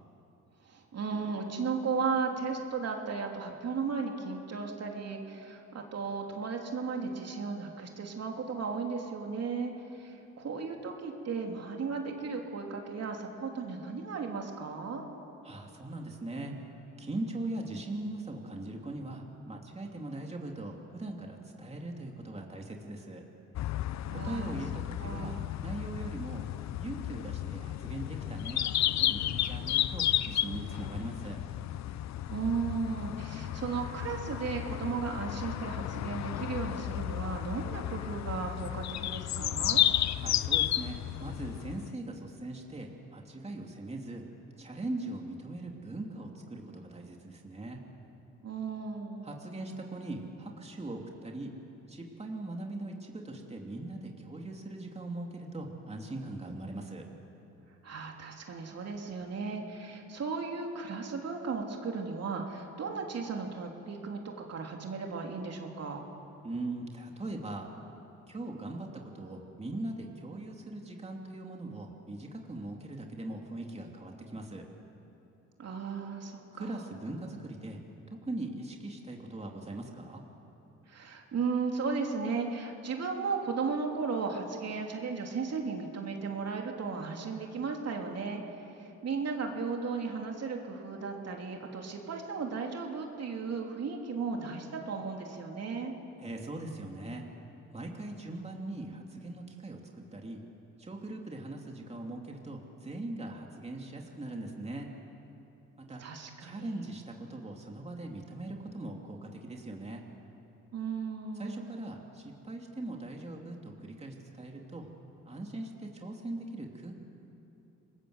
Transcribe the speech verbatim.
うーん、うちの子はテストだったり、あと発表の前に緊張したり、あと友達の前で自信をなくしてしまうことが多いんですよね。こういう時って周りができる声かけやサポートには何がありますか？ああ、そうなんですね。緊張や自信のなさを感じる子には、間違えても大丈夫と普段から伝えるということが大切です。答えを言えたときは、内容よりも勇気を出して発言できたねと認めてあげると自信につながります。うーん、そのクラスで子供が安心して発言できるようにするにはどんな工夫が効果的ですか？はい、そうですね。まず先生が率先して間違いを責めず、チャレンジを認める文化を作ることが大切ですね。うーん、発言した子に拍手を送ったり、失敗も学びの一部としてみんなで共有する時間を設けると安心感が生まれます。ああ、確かにそうですよね。そういうクラス文化を作るには、どんな小さな取り組みとかから始めればいいんでしょうか？うーん、例えば、今日頑張ったことをみんなで共有する時間というものを短く設けるだけでも雰囲気が変わってきます。ああ、そっクラスか。文化づくりで特に意識したいことはございますか？うーん、そうですね。自分も子供の頃、発言やチャレンジを先生に認めてもらえると安心できましたよね。みんなが平等に話せる工夫だったり、あと失敗しても大丈夫っていう雰囲気も大事だと思うんですよね。えーそうですよね。毎回順番に発言の機会を作ったり、小グループで話す時間を設けると全員が発言しやすくなるんですね。また、確チャレンかに。ジしたことをその場で認めることも効果的ですよね。うー最初ん。から失敗しても大丈夫と繰り返し伝えると、安心して挑戦できる空